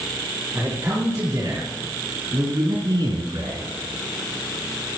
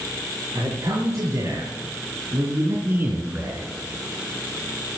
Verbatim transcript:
I have come to dinner. Will you let me in, pray?